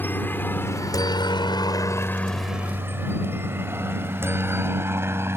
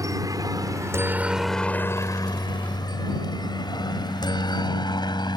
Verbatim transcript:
(no speech)